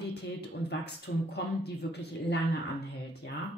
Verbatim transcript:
Stabilität und Wachstum kommen, die wirklich lange anhält, ja.